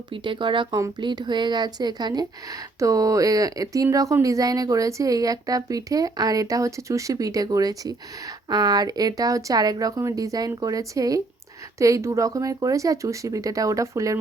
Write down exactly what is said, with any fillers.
পিঠে করা কমপ্লিট হয়ে গেছে এখানে। তো তিন রকম ডিজাইনে করেছি, এই একটা পিঠে, আর এটা হচ্ছে চুষি পিঠে করেছি, আর এটা হচ্ছে আরেক রকমের ডিজাইন করেছি। এই তো এই দু রকমের করেছি, আর চুষি পিঠেটা ওটা ফুলের